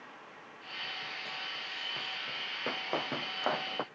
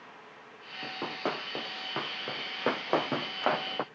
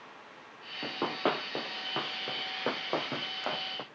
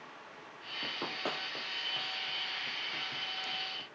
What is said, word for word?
(no speech)